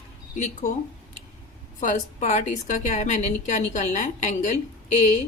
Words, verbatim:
लिखो first part इसका क्या है, मैंने क्या निकालना है, एंगल ए